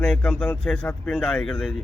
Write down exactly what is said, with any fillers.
ਨੇ ਕਮ ਤੋਂ ਕਮ ਛੇ ਸੱਤ ਪਿੰਡ ਆਏ ਕਰਦੇ ਜੀ।